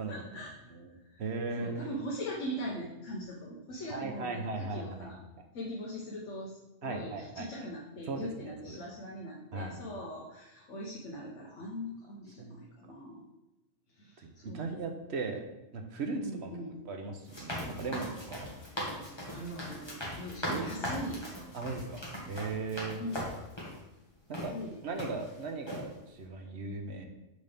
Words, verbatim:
へそう、多分え。干し柿みたいな感じだと思う。干し柿はいはいもはいはいはい。牡蠣をさ、天日干しするとすはいごいはいはい。ちっちゃくなって、そうですね、ギュってなってそうですね。シワシワになって、はい。そう、美味しくなるから、あんな感じじゃないかな。とイタリアっそて、なんかフう。うルーツとかも結構いっんうん。ぱいありますよね。なんかレモンとか。あるある。で、しかも安い。あ、マジですか。へえ。うん。なんか、何が、何が一番有名